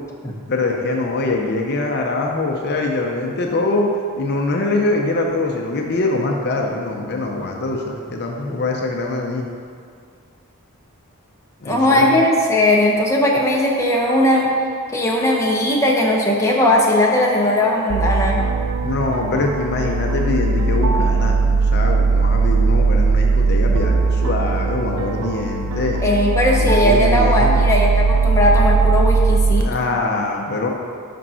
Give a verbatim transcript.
Pero es que no, ella quiere que carajo, o sea, literalmente todo, y no, no es el hecho de que quiera todo, sino que pide lo más caro. No, hombre, no aguanta, tú sabes, que tampoco va a desacrarme de mí. No, es Exacto. en serio. Entonces, ¿para qué me dices que llevo una, que llevo una amiguita, que no sé qué, para vacilarte la que no le vas a mandar nada? No, pero es que imagínate pidiendo que buscana, o sea, como vas a pedir una mujer en una discoteca, pide algo suave, un aguardiente. Ey, pero si ella es de la Guajira, ella está acostumbrada a tomar puro whiskycito. Ah, pero